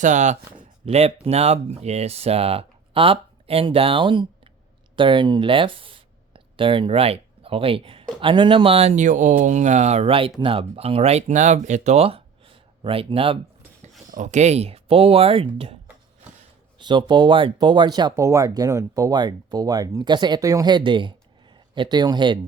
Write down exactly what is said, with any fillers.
Sa left knob is uh, up and down, turn left, turn right. Okay. Ano naman yung uh, right knob? Ang right knob, ito. Right knob. Okay. Forward. So, forward. Forward siya. Forward. Ganun. Forward. Forward. Kasi ito yung head eh. Ito yung head.